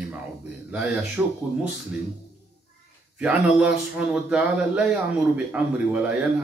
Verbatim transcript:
لا يشك المسلم في أن الله سبحانه وتعالى لا يأمر بأمر ولا ينهى